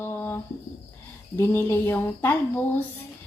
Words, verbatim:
binili yung talbos.